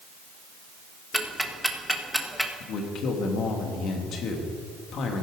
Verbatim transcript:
Would kill them all in the end too. Pyron.